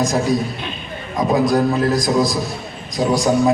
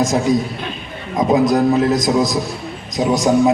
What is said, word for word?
साठी आपण जन्मलेले सर्व सर्व सन्मान